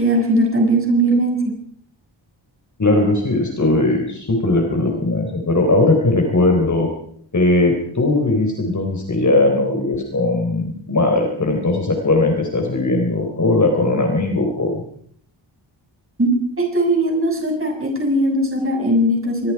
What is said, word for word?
que al final también son violencia. Claro que sí, estoy súper de acuerdo con eso. Pero ahora que recuerdo, eh, tú dijiste entonces que ya no vives con tu madre, pero entonces actualmente estás viviendo sola con un amigo. O... Estoy viviendo sola, estoy viviendo sola en esta ciudad.